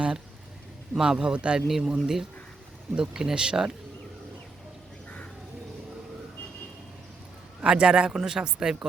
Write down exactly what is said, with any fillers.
আর মা ভবতারিণীর মন্দির দক্ষিণেশ্বর। আর যারা এখনো সাবস্ক্রাইব